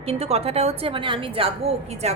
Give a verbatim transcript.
কিন্তু কথাটা হচ্ছে মানে আমি যাব কি যাব